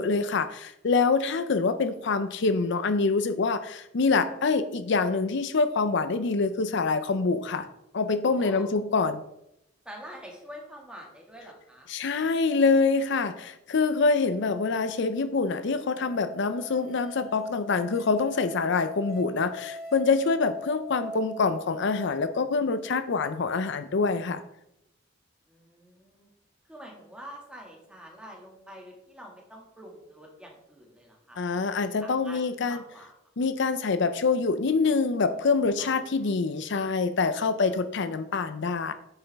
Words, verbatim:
เลยค่ะ แล้วถ้าเกิดว่าเป็นความเค็มเนาะ อันนี้รู้สึกว่ามีหลา เอ๊ย อีกอย่างหนึ่งที่ช่วยความหวานได้ดีเลย คือสาหร่ายคอมบุค่ะ เอาไปต้มในน้ำซุปก่อน สาหร่ายช่วยความหวานได้ด้วยเหรอคะ? ใช่เลยค่ะ คือเคยเห็นแบบเวลาเชฟญี่ปุ่นน่ะ ที่เขาทำแบบน้ำซุป น้ำสต๊อกต่าง ๆ คือเขาต้องใส่สาหร่ายคอมบุนะ มันจะช่วยแบบเพิ่มความกลมกล่อมของอาหาร แล้วก็เพิ่มรสชาติหวานของอาหารด้วยค่ะ อืม คือหมายถึงว่าใส่สาหร่ายลงไปโดยที่เราไม่ต้องปรุงรสอย่างอื่นเลยเหรอคะ? อา อาจจะต้องมสามารถีกาควร ามหวาน มีการใส่แบบโชยุนิดหนึ่ง แบบเพิ่มรสชาติที่ดี ใช่ แต่เข้าไปทดแทนน้ำตาลได้